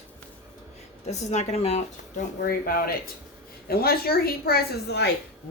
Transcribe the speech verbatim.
This is not going to mount. Don't worry about it. Unless your heat press is like